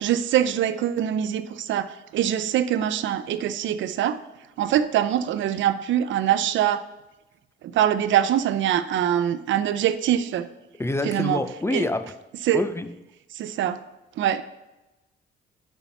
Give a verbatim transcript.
je sais que je dois économiser pour ça, et je sais que machin, et que ci et que ça, en fait, ta montre ne devient plus un achat par le biais de l'argent, ça devient un, un objectif, finalement. Exactement. Oui, Et après, oui, c'est oui. c'est ça. Ouais.